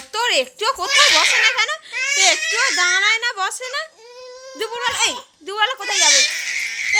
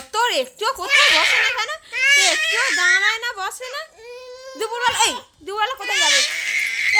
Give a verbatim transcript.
তোর একটুও কোথাও বসে না কেন? একটুও দাঁড়ায় না, বসে না। দুপুরবেলা এই দুপুরবেলা কোথায় যাবে?